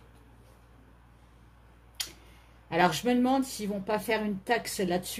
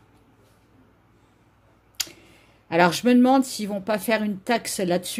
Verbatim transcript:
Alors, je me demande s'ils ne vont pas faire une taxe là-dessus.